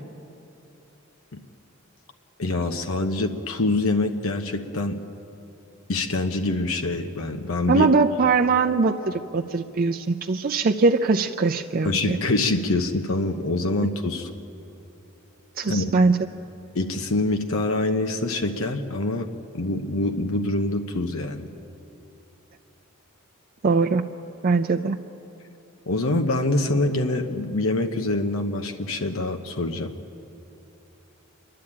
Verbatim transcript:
Ya sadece tuz yemek gerçekten işkence gibi bir şey. Ben ben Ama bir böyle parmağını batırıp batırıp yiyorsun tuzu. Şekeri kaşık kaşık kaşık yapıyor. kaşık yiyorsun, tamam, o zaman tuz. Tuz Hani bence de. ikisinin miktarı aynıysa şeker, ama bu, bu, bu durumda tuz yani. Doğru. Bence de. O zaman ben de sana gene yemek üzerinden başka bir şey daha soracağım.